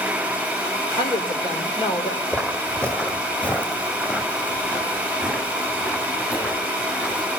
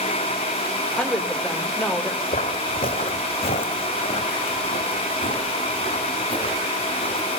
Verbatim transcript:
hundreds of them. No.